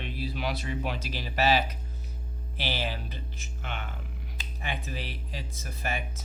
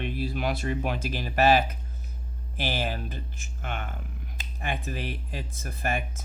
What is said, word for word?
use Monster Reborn to gain it back and um, activate its effect.